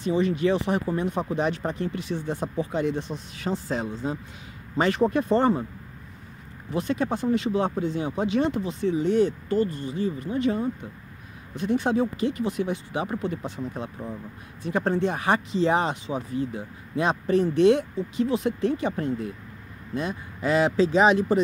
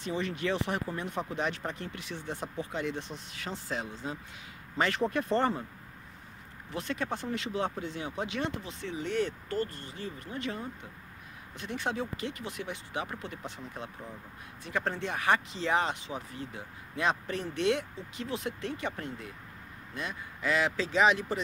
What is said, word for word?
Assim, hoje em dia eu só recomendo faculdade para quem precisa dessa porcaria, dessas chancelas, né? Mas de qualquer forma, você quer passar no vestibular, por exemplo, adianta você ler todos os livros? Não adianta. Você tem que saber o que, que você vai estudar para poder passar naquela prova. Você tem que aprender a hackear a sua vida, né? Aprender o que você tem que aprender, né? É, pegar ali, por exemplo,